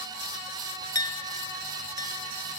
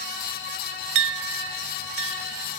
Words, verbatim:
(no speech)